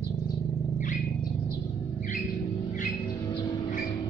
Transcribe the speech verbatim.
(no speech)